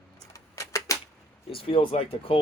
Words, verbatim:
This feels like the cold